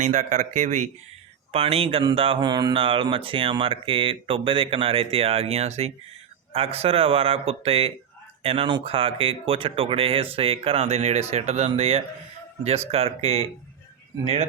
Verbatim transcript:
ਪਾਣੀ ਦਾ ਕਰਕੇ ਵੀ ਪਾਣੀ ਗੰਦਾ ਹੋਣ ਨਾਲ ਮੱਛੀਆਂ ਮਰ ਕੇ ਟੋਬੇ ਦੇ ਕਿਨਾਰੇ 'ਤੇ ਆ ਗਈਆਂ ਸੀ। ਅਕਸਰ ਅਵਾਰਾ ਕੁੱਤੇ ਇਹਨਾਂ ਨੂੰ ਖਾ ਕੇ ਕੁਛ ਟੁਕੜੇ ਹਿੱਸੇ ਘਰਾਂ ਦੇ ਨੇੜੇ ਸਿੱਟ ਦਿੰਦੇ ਆ, ਜਿਸ ਕਰਕੇ ਨੇੜੇ